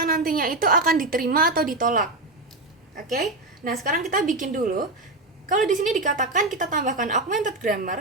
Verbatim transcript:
nantinya itu akan diterima atau ditolak. Oke, okay? Nah sekarang kita bikin dulu. Kalau di sini dikatakan kita tambahkan augmented grammar,